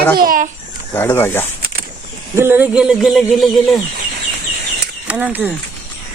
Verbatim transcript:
Gila gila gila gila gila. Anak tu.